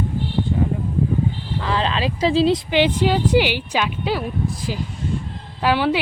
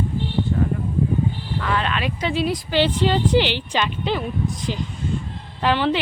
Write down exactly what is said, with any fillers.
চলো। আর আরেকটা জিনিস পেয়েছি হচ্ছে এই চারটে উচ্ছে, তার মধ্যে